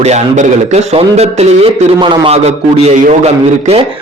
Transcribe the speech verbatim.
அன்பர்களுக்கு சொந்தத்திலேயே திருமணமாக கூடிய யோகம் இருக்கு.